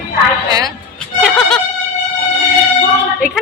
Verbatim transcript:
হ্যাঁ